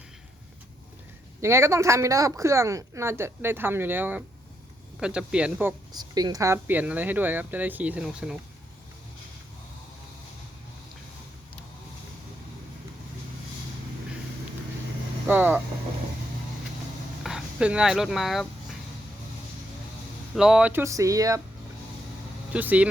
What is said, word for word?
ยังไงก็ต้องทำอยู่แล้วครับเครื่องน่าจะได้ทำอยู่แล้วครับก็จะเปลี่ยนพวกสปริงคาร์ดเปลี่ยนอะไรให้ด้วยครับจะได้ขี่สนุกสนุกก็เพิ่งได้รถมาครับรอชุดสีครับชุดสี